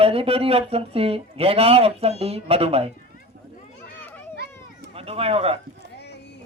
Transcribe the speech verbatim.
पहली berry option C घेगा, option D मधुमय। मधुमय होगा।